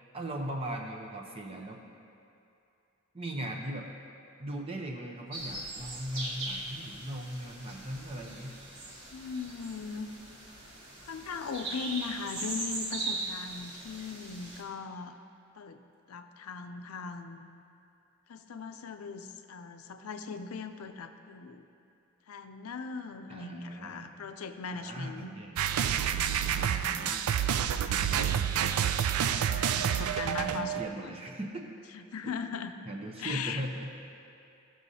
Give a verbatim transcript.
อารมณ์ประมาณเดียวกับฟรีแลนซ์แล้วมีงานที่แบบดูได้เลยนะครับว่าอยากลองงานหนังที่ลองงานหนังนั้นอะไรอย่างเงี้ยอืมค่อนข้างโอเพนนะคะด้วยประสบการณ์ที่มีก็เปิดรับทางทาง customer service เอ่อ supply chain ก็ยังเปิดรับอยู่ planner อะอ่ไรอย่างเงี้ยค่ะ า project อ่า management โอเคทำงานมากพอสเคมรียดควร เลยงานดูเครียดเลย